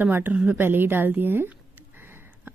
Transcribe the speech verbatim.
टमाटर में पहले ही डाल दिए हैं।